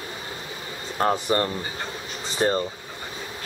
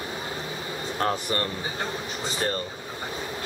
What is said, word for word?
awesome still.